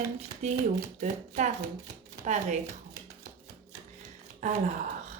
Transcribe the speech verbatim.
vidéo de tarot par écran. Alors,